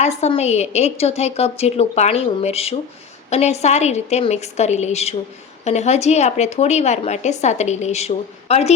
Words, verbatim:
આ સમયે એક ચોથાઈ કપ જેટલું પાણી ઉમેરશું અને સારી રીતે મિક્સ કરી લઈશું અને હજી આપણે થોડી વાર માટે સાતળી લઈશું. અડધી